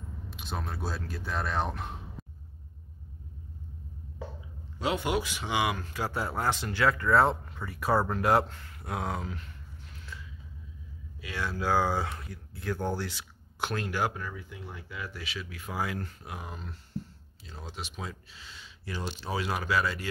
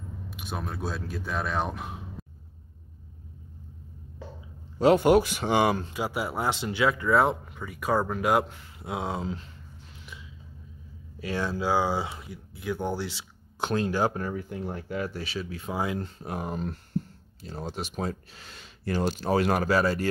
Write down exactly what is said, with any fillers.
So I'm going to go ahead and get that out. Well, folks, um, got that last injector out, pretty carboned up. Um, and uh, you, you get all these cleaned up and everything like that, they should be fine. Um, you know, at this point, you know, it's always not a bad idea